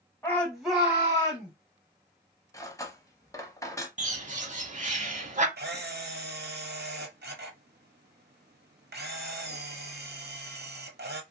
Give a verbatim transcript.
Advan!